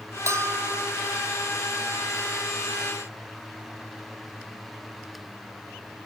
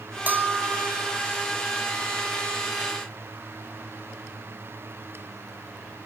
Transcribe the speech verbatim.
(no speech)